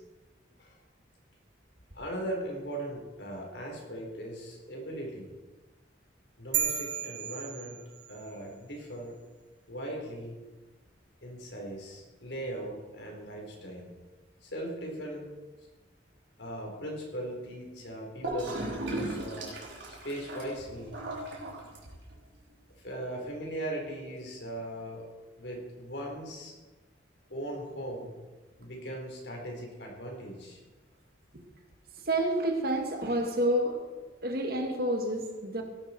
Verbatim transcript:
Another important uh, aspect is ability. Domestic environment uh, differ widely in size, layout, and lifestyle. Self-defense uh, principle teach uh, people to use uh, space wisely. F- uh, familiarity is uh, with one's own home becomes strategic advantage. Self defense also reinforces the